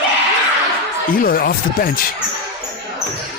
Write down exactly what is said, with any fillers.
Elo off the bench.